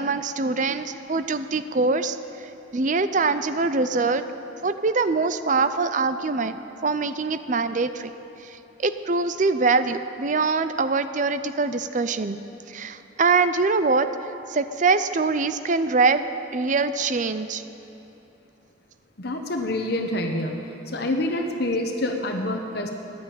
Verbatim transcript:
among students who took the course, real tangible result would be the most powerful argument for making it mandatory. It proves the value beyond our theoretical discussion. And you know what? Success stories can drive real change. That's a brilliant idea. So, evidence based advocacy